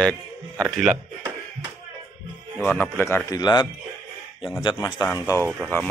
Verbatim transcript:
Ardilac. Ini warna black Ardilac yang ngecat Mas Tanto udah lama.